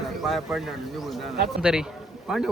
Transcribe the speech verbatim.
पाय पडणार निघून जाणार तरी